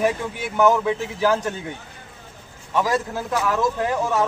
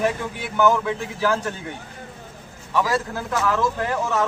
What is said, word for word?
है क्योंकि एक माँ और बेटे की जान चली गई। अवैध खनन का आरोप है और